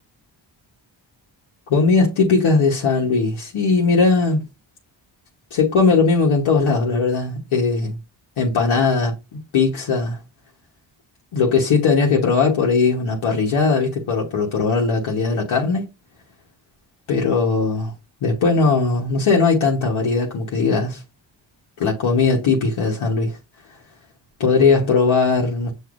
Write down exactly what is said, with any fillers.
Comidas típicas de San Luis. Sí, mira, se come lo mismo que en todos lados, la verdad. Eh, empanadas, pizza. Lo que sí tendrías que probar por ahí es una parrillada, ¿viste? Para, para probar la calidad de la carne. Pero después no, no sé, no hay tanta variedad como que digas la comida típica de San Luis. Podrías probar.